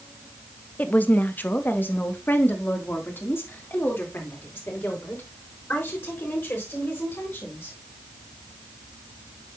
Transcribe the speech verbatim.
It was natural that as an old friend of Lord Warburton's, an older friend, that is, than Gilbert, I should take an interest in his intentions.